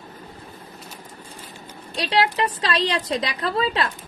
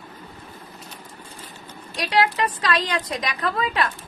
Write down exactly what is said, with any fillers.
এটা একটা স্কাই আছে, দেখাবো এটা।